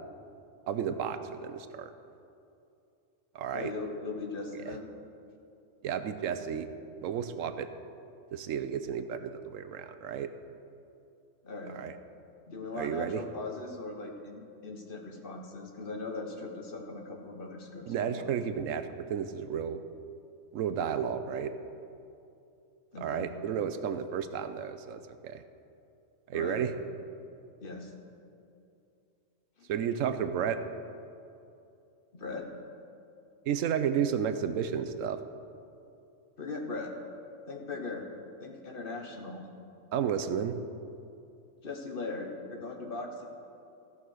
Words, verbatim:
I'll be the boxer then to start. All right. You'll, you'll be Jesse yeah. then? Yeah, I'll be Jesse, but we'll swap it to see if it gets any better the other way around, right? All right. All right. Do we want natural pauses or like in, instant responses? Because I know that's tripped us up on a couple of other scripts. No, I'm just trying to keep it natural. Pretend this is real, real dialogue, right? All right. We don't know what's coming the first time though, so that's okay. Are you ready? Yes. So do you talk to Brett? Brett? He said I could do some exhibition stuff. Forget Brett. Think bigger. Think international. I'm listening. Jesse Laird, you're going to boxing.